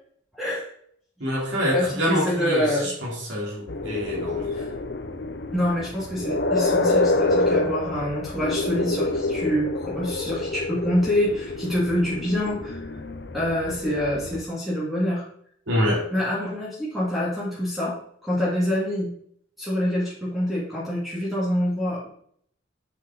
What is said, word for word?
Mais après, ouais, Parce qu'ils vraiment essaient de, oui aussi, heu je pense ça joue énormément. Non, mais je pense que c'est essentiel, c'est-à-dire qu'avoir un entourage solide sur qui tu com sur qui tu peux compter, qui te veut du bien, heu, c'est, heu, c'est essentiel au bonheur. Ouais. Mais à mon avis, quand tu as atteint tout ça, quand tu as des amis sur lesquels tu peux compter, quand tu as tu vis dans un endroit